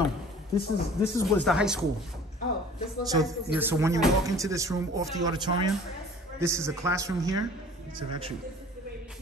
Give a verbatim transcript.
No, this is this is was the high school. Oh, this was so high school. Yeah, so when you walk into this room off the auditorium, this is a classroom here. It's actually